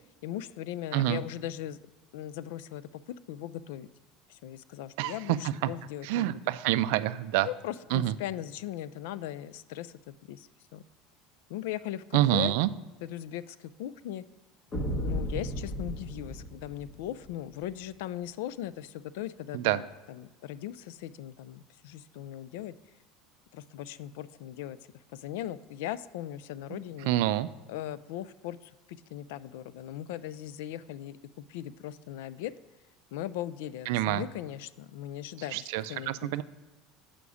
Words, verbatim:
И муж в то время, я Мгм. уже даже з- м, забросила эту попытку его готовить. Все, и сказал, что я больше плов делать не буду. Понимаю, Ну, да. просто Мгм. принципиально, зачем мне это надо, и стресс этот весь, все. Мы поехали в кафе Мгм. этой узбекской кухни. Ну, я, если честно, удивилась, когда мне плов, ну, вроде же там несложно это все готовить, когда ты Да. там родился с этим, там всю жизнь это умел делать. Просто большими порциями делается это в казане. Ну, я вспомню у себя на родине, Ну? э, плов в порцию купить это не так дорого. Но мы когда здесь заехали и купили просто на обед, мы обалдели от цены, Понимаю. конечно. Мы не ожидали, Слушайте, что я цены прекрасно понимаю. такие.